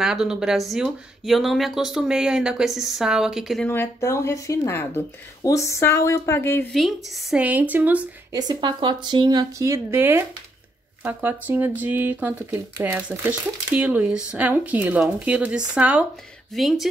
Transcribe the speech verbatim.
no Brasil e eu não me acostumei ainda com esse sal aqui, que ele não é tão refinado. O sal eu paguei vinte cêntimos, esse pacotinho aqui de... Pacotinho de... Quanto que ele pesa? Acho que um quilo isso. É, um quilo, ó. Um quilo de sal, vinte